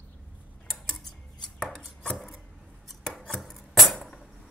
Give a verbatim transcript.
(no speech)